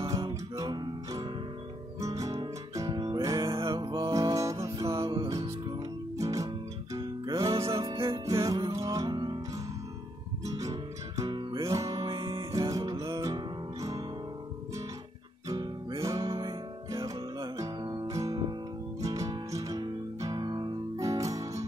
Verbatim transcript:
go? Where have all the flowers gone? Girls have picked everyone. Will we ever learn? Will we ever learn?